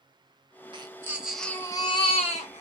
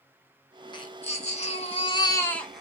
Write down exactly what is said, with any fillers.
(no speech)